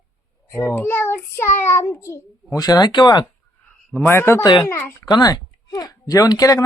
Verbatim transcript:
सुटल्यावर शाळा आमची हुशार आहे केव्हा माया करताय का नाही जेवण केलं का